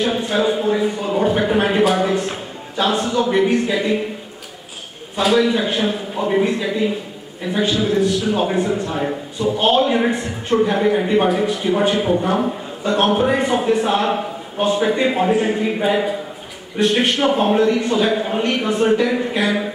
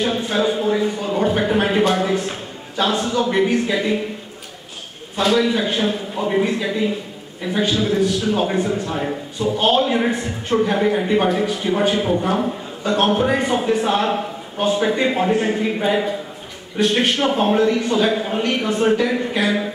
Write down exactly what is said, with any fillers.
cephalosporins for broad-spectrum antibiotics, chances of babies getting fungal infection or babies getting infection with resistant organisms higher. So all units should have an antibiotic stewardship program. The components of this are prospective audit and feedback, restriction of formulary so that only consultant can